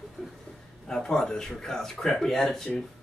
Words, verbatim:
I apologize for Kyle's crappy attitude.